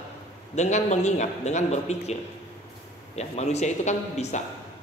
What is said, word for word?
dengan mengingat, dengan berpikir. Ya, manusia itu kan bisa